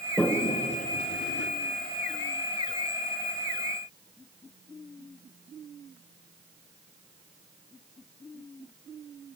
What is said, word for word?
(no speech)